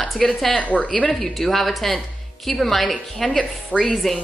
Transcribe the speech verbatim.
not to get a tent, or even if you do have a tent, keep in mind it can get freezing